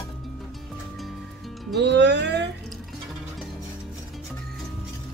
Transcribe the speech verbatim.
물